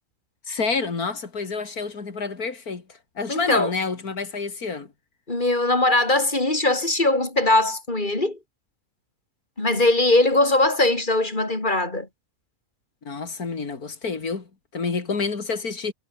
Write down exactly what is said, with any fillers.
Sério? Nossa, pois eu achei a última temporada perfeita. A última não, Então, né? A última vai sair esse ano. meu namorado assiste, eu assisti alguns pedaços com ele, mas ele, ele gostou bastante da última temporada. Nossa, menina, eu gostei, viu? Também recomendo você assistir.